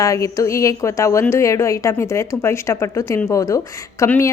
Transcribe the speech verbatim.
ಆಗಿತ್ತು. ಈಗ ಗೊತ್ತಾ, ಒಂದು ಎರಡು ಐಟಮ್ ಇದ್ದರೆ ತುಂಬ ಇಷ್ಟಪಟ್ಟು ತಿನ್ಬೋದು. ಕಮ್ಮಿ